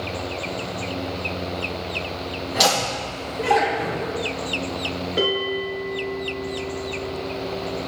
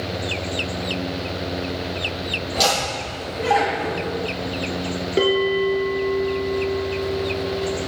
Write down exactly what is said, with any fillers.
(no speech)